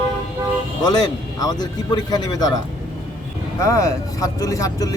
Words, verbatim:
বলেন আমাদের কি পরীক্ষা নেবে তারা? হ্যাঁ, সাতচল্লিশ আটচল্লিশ